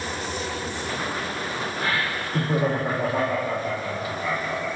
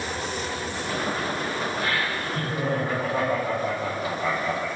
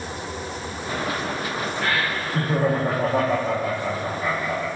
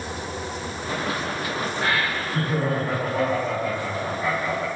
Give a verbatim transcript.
(no speech)